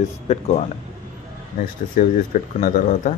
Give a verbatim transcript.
పెట్టుకోవాలి. Next save చేసి పెట్టుకున్న తర్వాత